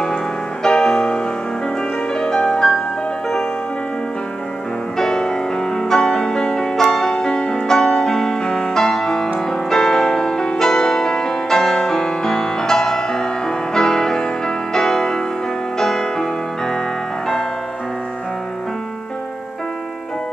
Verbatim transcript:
(no speech)